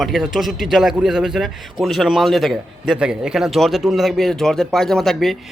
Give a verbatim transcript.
ঠিক আছে। চৌষট্টি জেলায় কুরিয়ার সার্ভিসে কন্ডিশনে মাল নিয়ে থাকে দিয়ে থাকে। এখানে জর্জেট উন্না থাকবে, জর্জেট পায়জামা থাকবে,